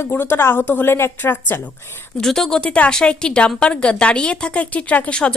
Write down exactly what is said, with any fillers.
গুরুতর আহত হলেন এক ট্রাক চালক। দ্রুত গতিতে আসা একটি ডাম্পার দাঁড়িয়ে থাকা একটি ট্রাকে